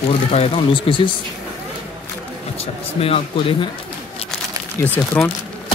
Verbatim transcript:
और दिखा देता हूँ लूज पीसीस। अच्छा, इसमें आपको देखें ये सेफ्रॉन